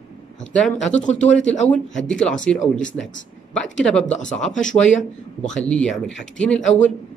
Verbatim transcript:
هتعمل هتدخل تواليت الاول هديك العصير او السناكس، بعد كده ببدا اصعبها شويه وبخليه يعمل حاجتين الاول